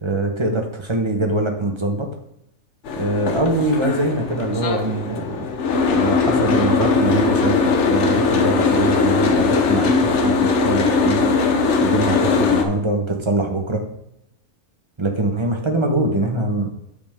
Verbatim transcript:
آه، تقدر تخلي جدولك متظبط، آه، او يبقى زينا كده اللي هو يعني على حسب النظام اللي انت شايف. النهارده وتتصلح بكره، لكن هي محتاجه مجهود، يعني احنا